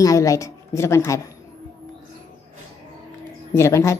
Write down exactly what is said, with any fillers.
I will write zero point five. zero point five.